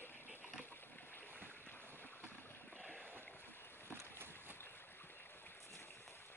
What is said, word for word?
(no speech)